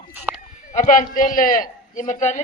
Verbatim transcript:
Enfin, c'est le...